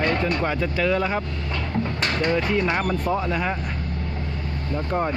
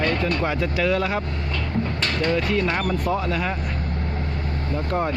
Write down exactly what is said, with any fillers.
ไปจนกว่าจะเจอแล้วครับเจอที่น้ำมันเซาะนะฮะแล้วก็